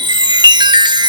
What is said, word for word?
(no speech)